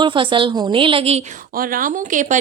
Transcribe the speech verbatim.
फसल होने लगी और रामू के